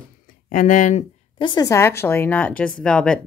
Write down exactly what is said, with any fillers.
And then this is actually not just velvet,